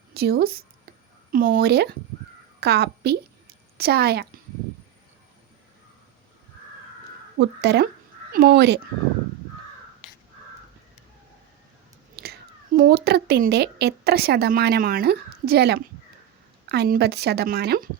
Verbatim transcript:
Juice, മോര്, കാപ്പി, ചായ. ഉത്തരം മോര്. മൂത്രത്തിൻ്റെ എത്ര ശതമാനമാണ് ജലം? അൻപത് ശതമാനം,